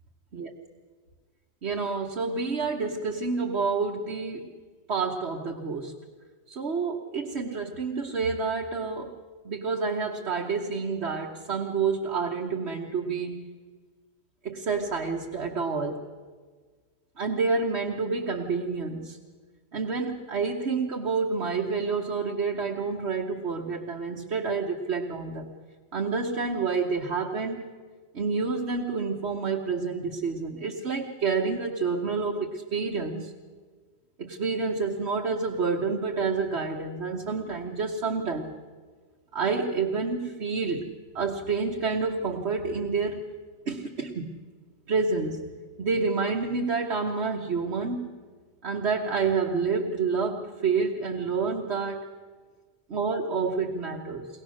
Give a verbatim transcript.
Yes. You know, so we are discussing about the past of the ghost. So it's interesting to say that uh, because I have started seeing that some ghosts aren't meant to be exercised at all, and they are meant to be companions. And when I think about my failures or regret, I don't try to forget them. Instead, I reflect on them, understand why they happened, and use them to inform my present decision. It's like carrying a journal of experience experiences not as a burden but as a guidance. And sometimes, just sometimes, I even feel a strange kind of comfort in their presence. They remind me that I'm a human and that I have lived, loved, failed, and learned that all of it matters.